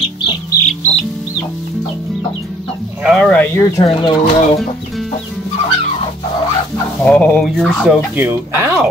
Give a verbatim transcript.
All right, your turn, little Ro. Oh, you're so cute. Ow!